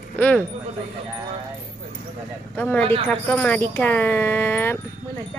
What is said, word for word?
อืมก็มาดีครับก็มาดีครับ